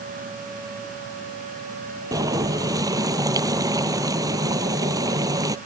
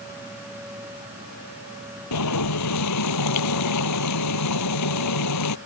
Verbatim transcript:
(no speech)